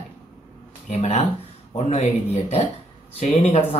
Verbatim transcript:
එහෙමනම් ඔන්න ඔය විදිහට ශ්‍රේණිගත